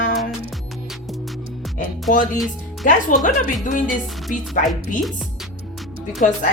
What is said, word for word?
and pour this. Guys, we're gonna be doing this bit by bit because I